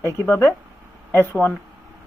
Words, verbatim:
একইভাবে S one